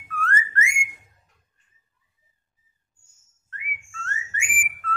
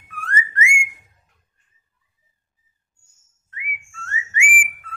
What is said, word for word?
(no speech)